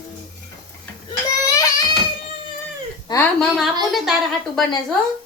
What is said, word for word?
હા મમ આપો ને તારા હાટું બને છો